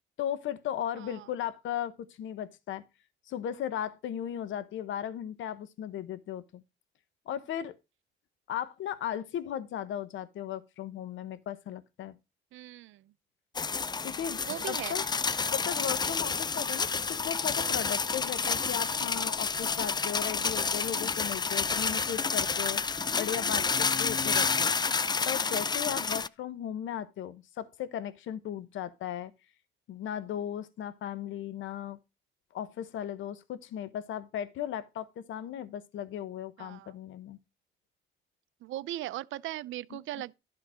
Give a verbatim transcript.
तो फिर तो और बिल्कुल हाँ। आपका कुछ नहीं बचता है। सुबह से रात तो यूं ही हो जाती है, बारह घंटे आप उसमें दे देते हो तो। और फिर आप ना आलसी बहुत ज्यादा हो जाते हो वर्क फ्रॉम होम में, मेरे को ऐसा लगता है। हम्म। क्योंकि वो भी जब है। तक जब तक वर्क फ्रॉम ऑफिस होता है ना, तब तक बहुत ज्यादा प्रोडक्टिव रहता है कि आप हाँ ऑफिस जाते हो, रेडी होते हो, लोगों से मिलते हो, कम्युनिकेट करते हो, बढ़िया बातचीत भी होती रहती है। पर जैसे ही आप वर्क फ्रॉम होम में आते हो, सबसे कनेक्शन टूट जाता है। ना दोस्त, ना फैमिली, ना ऑफिस वाले दोस्त, कुछ नहीं, बस आप बैठे हो लैपटॉप के सामने, बस लगे हुए हो काम हाँ, करने में। वो भी है। और पता है मेरे को क्या हम्म। लग